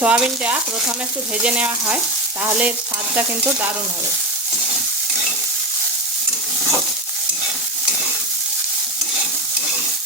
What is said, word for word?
সয়াবিনটা প্রথমে একটু ভেজে নেওয়া হয়, তাহলে স্বাদটা কিন্তু দারুণ হবে।